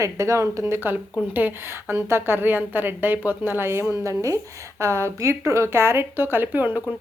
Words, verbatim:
రెడ్గా ఉంటుంది, కలుపుకుంటే అంతా కర్రీ అంతా రెడ్ అయిపోతుంది, అలా ఏముందండి. బీట్రూ క్యారెట్తో కలిపి వండుకుంటే